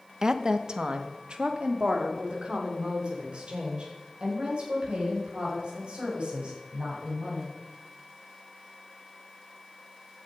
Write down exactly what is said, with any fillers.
At that time, truck and barter were the common modes of exchange, and rents were paid in products and services, not in money.